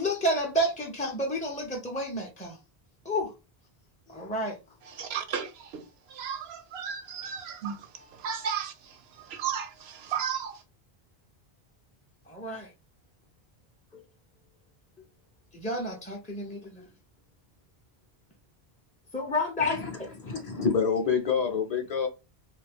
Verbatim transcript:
look at our bank account, but we don't look at the Waymaker account. Ooh. All right. All right. Y'all not talking to me tonight. So Rhonda, you better obey God, obey God.